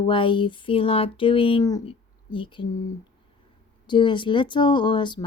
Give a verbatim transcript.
way you feel like doing. You can do as little or as much.